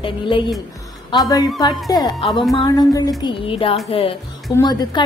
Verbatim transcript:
நிலையில் அவள் பட்ட அவமானங்களுக்கு ஈடாக உமது